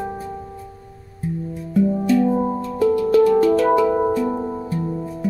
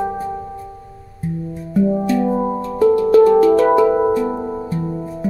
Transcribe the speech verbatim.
(no speech)